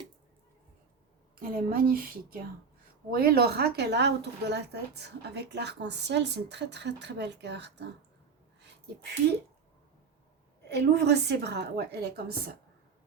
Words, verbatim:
Elle est magnifique. Vous voyez l'aura qu'elle a autour de la tête avec l'arc-en-ciel. C'est une très très très belle carte. Et puis, elle ouvre ses bras. Ouais, elle est comme ça.